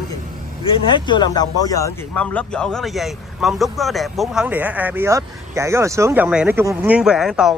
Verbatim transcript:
anh chị. Riêng hết chưa làm đồng bao giờ anh chị. Mâm lớp vỏ rất là dày, mâm đúc rất là đẹp, bốn thắng đĩa a bê ét, chạy rất là sướng. Dòng này nói chung nghiêng về an toàn.